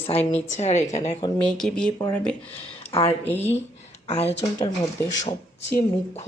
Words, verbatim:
Sign নিচ্ছে আর এখানে এখন মেয়েকে বিয়ে পড়াবে। আর এই আয়োজনটার মধ্যে সবচেয়ে মুখ্য